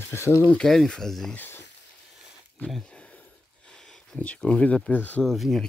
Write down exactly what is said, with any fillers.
As pessoas não querem fazer isso, né? A gente convida a pessoa a vir